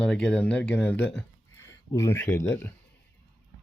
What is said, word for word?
Bunlara gelenler genelde uzun şeyler.